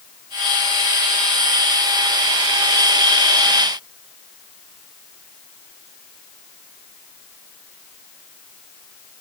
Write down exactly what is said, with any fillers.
(no speech)